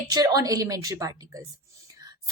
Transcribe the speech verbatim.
lecture on elementary particles.